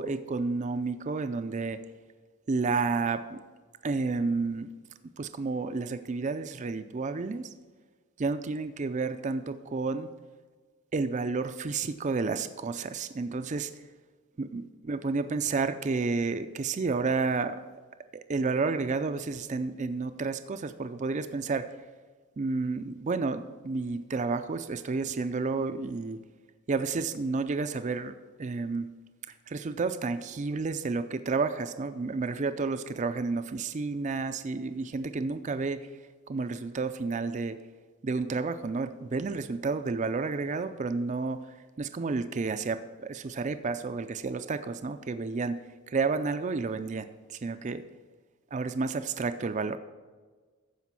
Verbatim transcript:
económico en donde la, eh, pues como las actividades redituables ya no tienen que ver tanto con el valor físico de las cosas. Entonces me ponía a pensar que, que sí, ahora el valor agregado a veces está en, en otras cosas, porque podrías pensar, mmm, bueno, mi trabajo estoy haciéndolo y, y a veces no llegas a ver eh, resultados tangibles de lo que trabajas, ¿no? Me refiero a todos los que trabajan en oficinas y, y gente que nunca ve como el resultado final de, de un trabajo, ¿no? Ven el resultado del valor agregado, pero no, no es como el que hacía sus arepas o el que hacía los tacos, ¿no? Que veían, creaban algo y lo vendían, sino que ahora es más abstracto el valor.